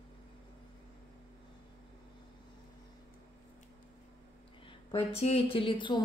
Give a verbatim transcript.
Потеете лицом.